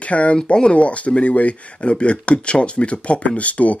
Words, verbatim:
can, but I'm going to ask them anyway, and it'll be a good chance for me to pop in the store